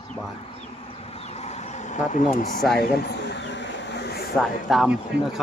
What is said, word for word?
บาทถ้าพี่น้องใส่กันใส่ตามนะครับ